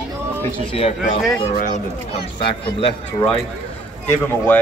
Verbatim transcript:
pitches the aircraft around and comes back from left to right. Give him away.